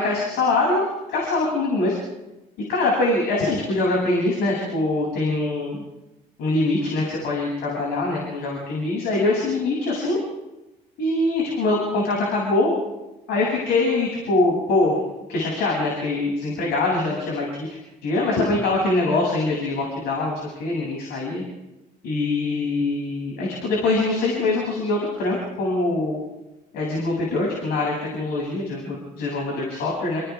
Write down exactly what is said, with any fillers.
festa de salário, ela fala comigo mesmo. E, cara, foi assim, tipo, o Jovem Aprendiz, né? Tipo, tem um, um limite, né? Que você pode trabalhar, né? No Jovem Aprendiz. Aí deu esse limite, assim, e, tipo, meu contrato acabou. Aí eu fiquei, tipo, pô, fiquei chateado, né? Fiquei desempregado, já tinha mais dinheiro, mas também tava aquele negócio ainda de lockdown, não sei o que, ninguém saía. E aí, tipo, depois de seis meses eu consegui outro trampo como é, desenvolvedor, tipo, na área de tecnologia, desenvolvedor de software, né?